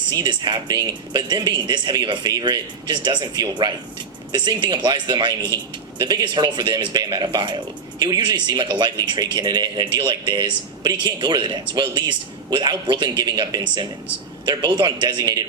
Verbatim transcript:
see this happening, but them being this heavy of a favorite just doesn't feel right. The same thing applies to the Miami Heat. The biggest hurdle for them is Bam Adebayo. He would usually seem like a likely trade candidate in a deal like this, but he can't go to the Nets, well, at least without Brooklyn giving up Ben Simmons. They're both on designated